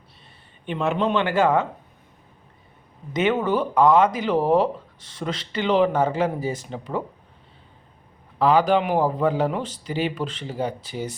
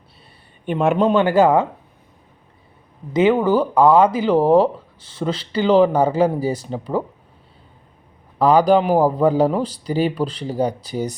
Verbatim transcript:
ఈ మర్మం అనగా దేవుడు ఆదిలో సృష్టిలో నరులను చేసినప్పుడు ఆదాము అవ్వలను స్త్రీ పురుషులుగా చేసి